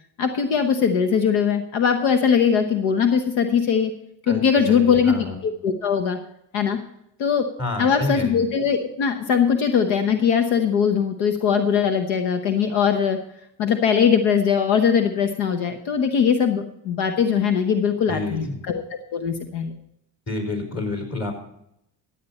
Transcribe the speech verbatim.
अब क्योंकि आप उससे दिल से जुड़े हुए हैं, अब आपको ऐसा लगेगा कि बोलना तो इसे सच ही चाहिए, सच क्योंकि अगर में, झूठ सच में। बोलेंगे तो हाँ। ये भी धोखा होगा, है ना? तो हाँ, अब आप सही सच कह रहे हैं। बोलते हुए इतना संकुचित होते हैं ना कि यार सच बोल दूँ तो इसको और बुरा लग जाएगा, कहीं और मतलब पहले ही डिप्रेस्ड है और ज़्यादा डिप्रेस ना हो जाए। तो देखिए ये सब बातें जो है ना ये बिल्कुल जी, आती हैं, जी। कभी सच बोलने से पहले। जी, बिल्कुल, बिल्कुल आप